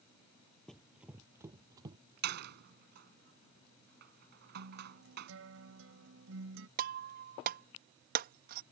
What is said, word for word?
(no speech)